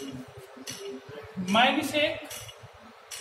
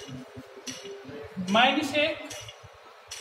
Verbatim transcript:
minus एक